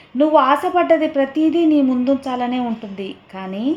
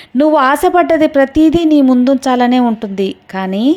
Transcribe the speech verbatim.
నువ్వు ఆశపడ్డది ప్రతిదీ నీ ముందుంచాలనే ఉంటుంది, కానీ